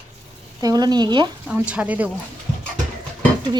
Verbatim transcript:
তো এগুলো নিয়ে গিয়ে এখন ছাদে দেবো। একটু